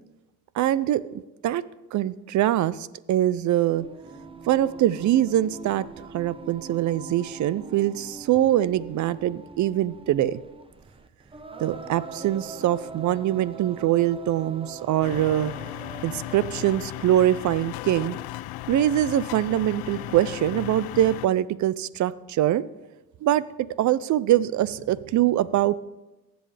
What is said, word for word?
And that contrast is uh, one of the reasons that Harappan civilization feels so enigmatic even today. The absence of monumental royal tombs or uh, inscriptions glorifying king raises a fundamental question about their political structure, but it also gives us a clue about